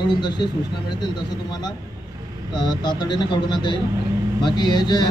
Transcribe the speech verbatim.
कडून जशी सूचना मिळतील तसं तुम्हाला तातडीने कळवण्यात येईल. बाकी हे जे